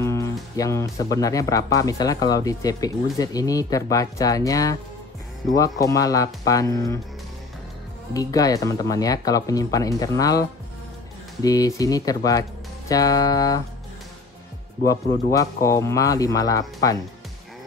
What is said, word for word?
yang sebenarnya berapa. Misalnya kalau di C P U Z ini terbacanya dua koma delapan giga ya teman-teman ya. Kalau penyimpanan internal di sini terbaca dua puluh dua koma lima delapan.